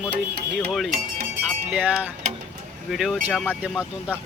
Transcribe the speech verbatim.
समोरील ही होळी आपल्या व्हिडिओच्या माध्यमातून दाखव